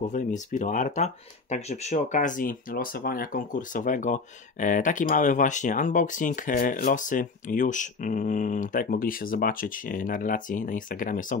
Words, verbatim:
zakupowym z ViroArta. Także przy okazji losowania konkursowego e, taki mały właśnie unboxing. E, losy już, mm, tak jak mogliście zobaczyć na relacji na Instagramie, są